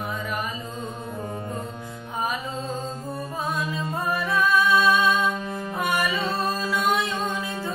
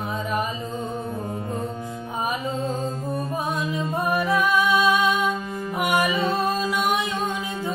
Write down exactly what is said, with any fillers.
आलो गो आलो भुवन भरा